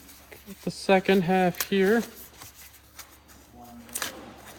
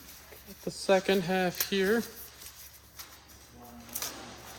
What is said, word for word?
The second half here.